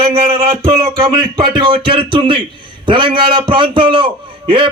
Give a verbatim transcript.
తెలంగాణ రాష్ట్రంలో కమ్యూనిస్ట్ పార్టీకి ఒక చరిత్ర ఉంది. తెలంగాణ ప్రాంతంలో ఏ